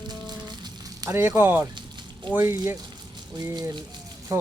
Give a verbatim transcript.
আরে এ কর ওই ওই